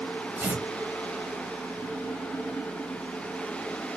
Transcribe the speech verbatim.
(no speech)